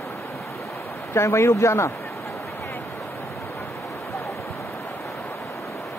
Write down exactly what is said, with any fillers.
चाहे वहीं रुक जाना।